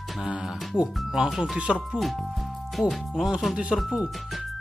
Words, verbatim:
Nah, uh langsung diserbu. Uh langsung diserbu.